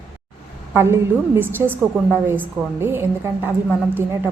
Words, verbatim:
పల్లీలు మిస్ చేసుకోకుండా వేసుకోండి, ఎందుకంటే అవి మనం తినేటప్పుడు